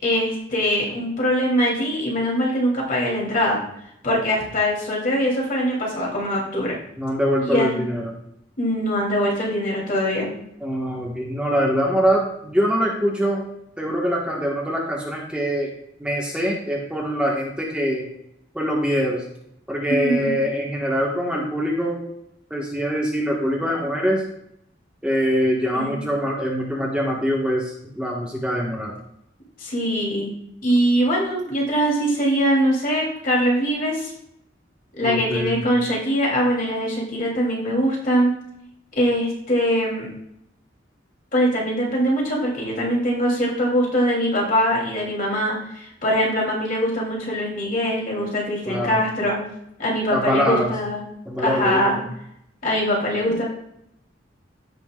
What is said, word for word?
este, un problema allí y menos mal que nunca pagué la entrada, porque hasta el sol de hoy, eso fue el año pasado, como en octubre, No han devuelto y el han- dinero. no han devuelto el dinero todavía. Ah, ok. No, la verdad, Morat, yo no la escucho. Seguro que las, can- de pronto las canciones que me sé es por la gente que, por los videos. Mm, Porque en general, como el público, pues sí, es decir, el público de mujeres eh, llama mucho sí. más, es mucho más llamativo, pues, la música de Morat. Sí, y bueno, y otra así sería, no sé, Carlos Vives, la que Ok. tiene con Shakira. Ah, bueno, las de Shakira también me gustan. Este, pues también depende mucho porque yo también tengo ciertos gustos de mi papá y de mi mamá. Por ejemplo, a mami le gusta mucho Luis Miguel, le gusta Cristian Claro. Castro, a mi Las papá le baladas. gusta, Las baladas le ajá, gustan. a mi papá le gusta